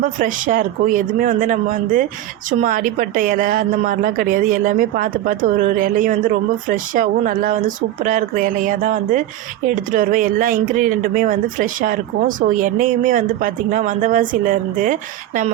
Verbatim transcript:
ரொம்ப ஃப்ரெஷ்ஷாக இருக்கும். எதுவுமே வந்து நம்ம வந்து சும்மா அடிப்பட்ட இலை அந்த மாதிரிலாம் கிடையாது. எல்லாமே பார்த்து பார்த்து ஒரு ஒரு இலையும் வந்து ரொம்ப ஃப்ரெஷ்ஷாகவும் நல்லா வந்து சூப்பராக இருக்கிற இலையாக தான் வந்து எடுத்துகிட்டு வருவேன். எல்லா இன்க்ரீடியண்ட்டுமே வந்து ஃப்ரெஷ்ஷாக இருக்கும். ஸோ எண்ணெயுமே வந்து பார்த்திங்கன்னா வந்தவாசியிலேருந்து நம்ம